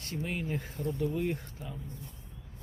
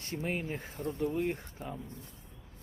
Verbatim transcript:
сімейних, родових, там,